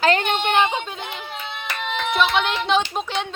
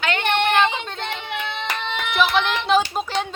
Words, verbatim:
Ayun yung pinapabili niya. Chocolate notebook yan.